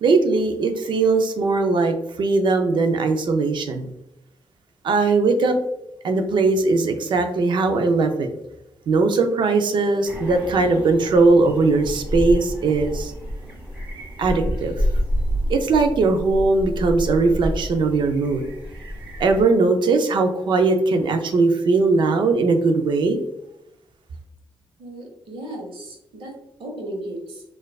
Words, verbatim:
Lately, it feels more like freedom than isolation. I wake up and the place is exactly how I left it. No surprises, that kind of control over your space is addictive. It's like your home becomes a reflection of your mood. Ever notice how quiet can actually feel loud in a good way? Well, yes, that opening hits.